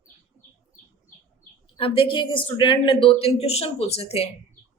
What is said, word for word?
अब देखिए कि स्टूडेंट ने दो तीन क्वेश्चन पूछे थे